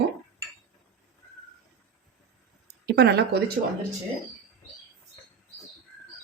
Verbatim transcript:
இப்போ நல்லா கொதிச்சு வந்துருச்சு.